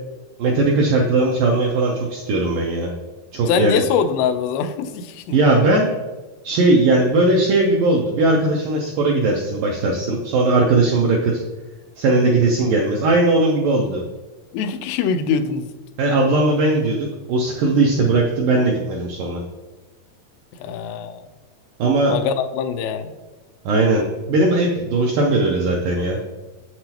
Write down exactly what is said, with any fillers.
Metallica şarkılarını çalmayı falan çok istiyorum ben ya. Çok Sen yani... niye soğudun abi o zaman? Ya ben şey yani böyle şey gibi oldu. Bir arkadaşınla spora gidersin, başlarsın. Sonra arkadaşın bırakır. Senin de gidesin gelmez. Aynı onun gibi oldu. İki kişi mi gidiyordunuz? He, ablamla ben gidiyorduk. O sıkıldı işte, bıraktı, ben de gitmedim sonra. Ha. Ama... Magan ablan yani. Aynen. Benim hep doğuştan beri öyle zaten ya.